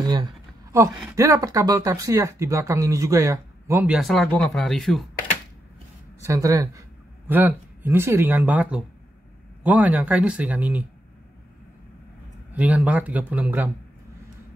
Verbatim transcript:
Oh, dia dapat kabel Type C ya di belakang ini juga ya. Gue biasalah, gue nggak pernah review senternya. Bukan, ini sih ringan banget loh. Gue nggak nyangka ini seringan ini. Ringan banget, tiga puluh enam gram.